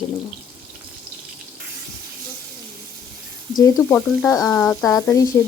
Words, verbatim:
নেব। যেহেতু পটলটা তাড়াতাড়ি সেদ্ধ